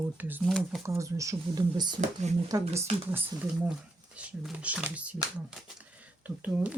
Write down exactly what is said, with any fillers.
Знову показую, що будемо без світла. Ми так без світла сидимо, ще більше без світла. Тобто